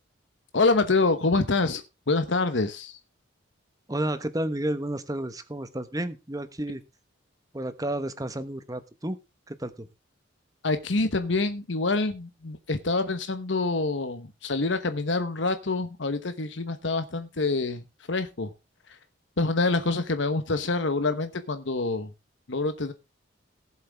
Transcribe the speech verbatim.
Hola Mateo, ¿cómo estás? Buenas tardes. Hola, ¿qué tal, Miguel? Buenas tardes, ¿cómo estás? Bien, yo aquí por acá descansando un rato. ¿Tú? ¿Qué tal tú? Aquí también igual estaba pensando salir a caminar un rato, ahorita que el clima está bastante fresco. Es una de las cosas que me gusta hacer regularmente cuando logro te-